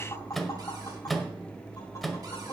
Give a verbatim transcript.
(no speech)